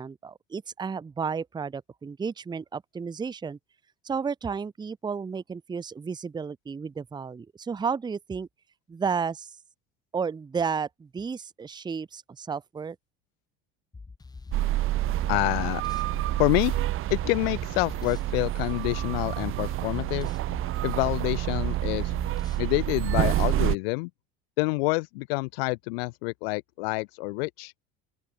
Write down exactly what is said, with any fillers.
accidental. It's a byproduct of engagement optimization. So over time, people may confuse visibility with the value. So how do you think thus or that these shapes self worth? Uh, for me, it can make self-worth feel conditional and performative. If validation is mediated by algorithm, then worth become tied to metric like likes or reach.